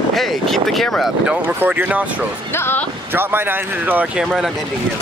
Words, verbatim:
Hey, keep the camera up. Don't record your nostrils. Nuh-uh. Drop my nine hundred dollar camera and I'm ending you.